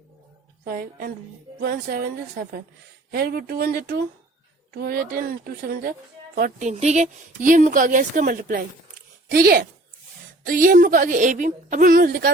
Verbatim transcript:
five and one seven is seven. Here भी two one is two, two हो जाते हैं, two seven is fourteen. ठीक है, ये हम लोग आ गया इसका मल्टीप्लाई. ठीक है, तो ये हम लोग आ गया ए बी. अब हम लोग